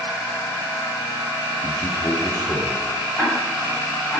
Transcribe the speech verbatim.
de compostor.